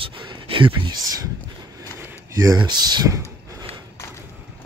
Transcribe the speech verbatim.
Hippies. Yes.